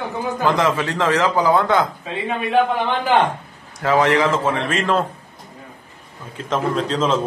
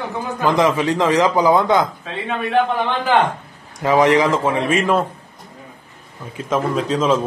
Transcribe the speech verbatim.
¿Cómo estás? Mándala feliz Navidad para la banda. Feliz Navidad para la banda. Ya va llegando con el vino. Aquí estamos metiendo las